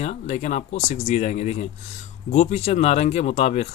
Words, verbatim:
यहाँ, लेकिन आपको सिक्स दिए जाएंगे। देखें, गोपीचंद नारंग के मुताबिक